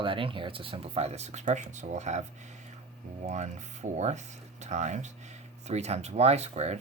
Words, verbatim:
that in here to simplify this expression. So we'll have one fourth times three times y squared